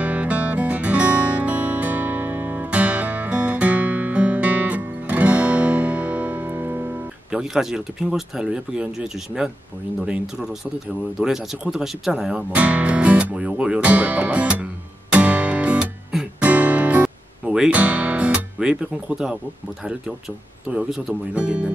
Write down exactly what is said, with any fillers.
여기까지 이렇게 핑거 스타일로 예쁘게 연주해 주시면 뭐 이 노래 인트로로 써도 되고, 노래 자체 코드가 쉽잖아요. 뭐, 뭐 요거 요런 거였다가 음. 뭐 웨이 웨이백은 코드하고 뭐 다를 게 없죠. 또 여기서도 뭐 이런 게 있는데